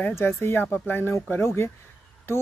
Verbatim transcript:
है। जैसे ही आप अप्लाई नाउ करोगे तो